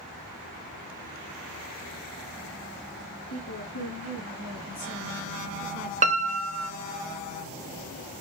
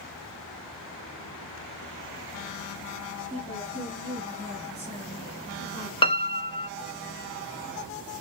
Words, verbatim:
People who do have more concern about